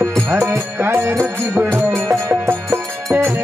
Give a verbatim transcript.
अरे काय रे जीवड़ो